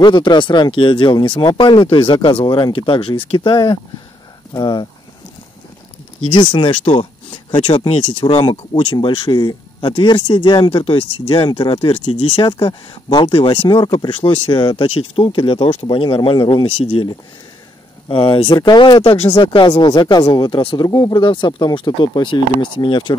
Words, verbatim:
В этот раз рамки я делал не самопальные, то есть заказывал рамки также из Китая. Единственное, что хочу отметить, у рамок очень большие отверстия, диаметр, то есть диаметр отверстия десятка, болты восьмерка, пришлось точить втулки для того, чтобы они нормально ровно сидели. Зеркала я также заказывал, заказывал в этот раз у другого продавца, потому что тот, по всей видимости, меня вчера